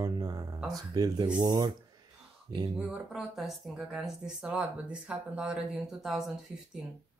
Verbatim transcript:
uh, oh, to build the wall. In... We were protesting against this a lot, but this happened already in two thousand fifteen.